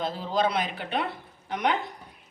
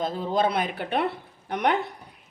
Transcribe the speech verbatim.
அது ஒரு ஓரமாக இருக்கட்டும். நம்ம